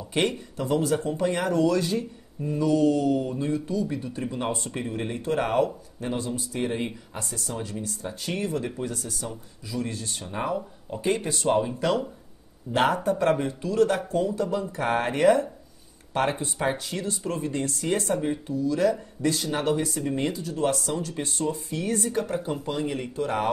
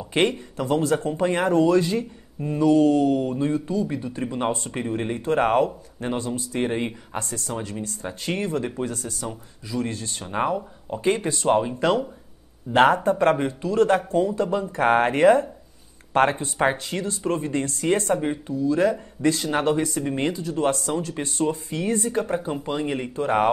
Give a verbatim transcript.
ok? Então vamos acompanhar hoje no, no YouTube do Tribunal Superior Eleitoral, né? Nós vamos ter aí a sessão administrativa, depois a sessão jurisdicional, ok, pessoal? Então, data para abertura da conta bancária para que os partidos providenciem essa abertura destinada ao recebimento de doação de pessoa física para a campanha eleitoral.